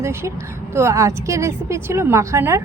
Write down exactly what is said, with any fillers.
দেশির। তো আজকের রেসিপি ছিল মাখানার